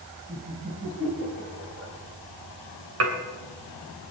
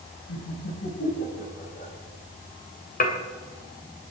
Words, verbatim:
(no speech)